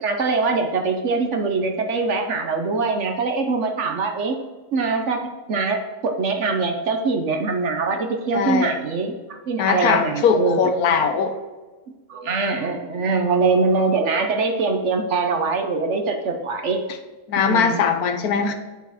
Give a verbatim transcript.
นาก็เลยว่าเดี๋ยวจะไปเที่ยวที่ชลบุรีแล้วจะได้แวะหาเราด้วยนะก็เลยเอ๊ะโทรมาถามว่าเอ๊ะนาจะนาผดแนะนำเนี่ยเจ้าถิ่นแนะนำนาว่าที่ไปเที่ยวที่ไหนที่ไหนถามถูกคนแล้วอ่าอ่ามาเลยมาเลยเดี๋ยวนะจะได้เตรียมเตรียมแผนเอาไว้หรือจะได้จดจดไว้น้ามาสามวันใช่ไหม